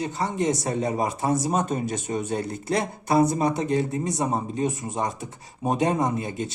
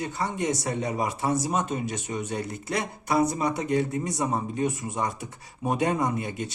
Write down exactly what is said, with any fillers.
Hangi eserler var? Tanzimat öncesi özellikle. Tanzimata geldiğimiz zaman biliyorsunuz artık modern anıya geçiyoruz.